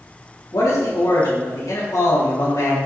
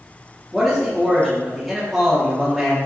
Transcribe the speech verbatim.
What is the origin of the inequality among mankind?